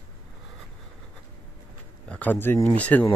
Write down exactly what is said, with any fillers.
完全に店の